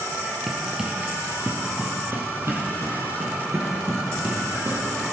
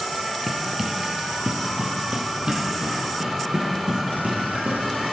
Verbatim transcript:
(no speech)